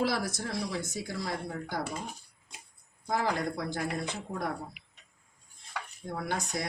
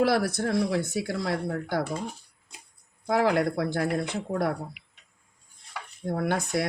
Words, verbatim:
கூலாக இருந்துச்சுன்னா இன்னும் கொஞ்சம் சீக்கிரமாக இது மெல்ட் ஆகும். பரவாயில்ல, இது கொஞ்சம் அஞ்சு நிமிஷம் கூட ஆகும். இது ஒன்றா சே